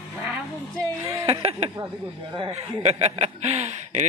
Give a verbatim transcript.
Ini